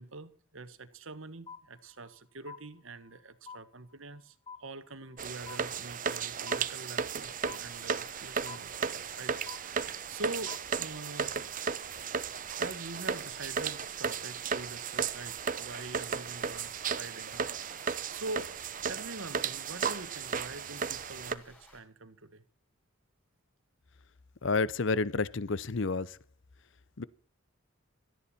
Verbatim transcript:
Simple. It's extra money, extra security, and extra confidence all coming together make life a little less stressful and uh, little more peaceful, right? So, uh, as we have decided this topic to discuss, right, why everyone wants side income. So, tell me one thing. What do you think? Why do people want extra income today? Uh, it's a very interesting question you ask.